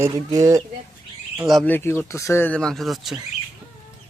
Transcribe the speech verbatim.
এদিক দিয়ে লাভলি কি করতেছে, যে মাংস ধরছে।